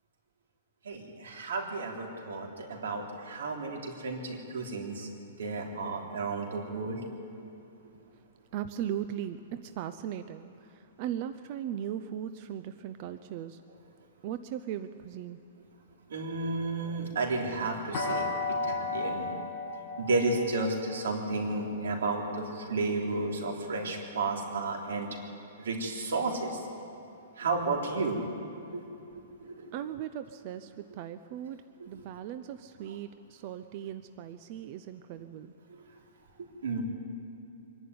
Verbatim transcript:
Hey, have you ever thought about how many different cuisines there are around the world? Absolutely, it's fascinating. I love trying new foods from different cultures. What's your favorite cuisine? Mm, I did have to say Italian. There is just something about the flavors of fresh pasta and rich sauces. How about you? I'm a bit obsessed with Thai food. The balance of sweet, salty, and spicy is incredible.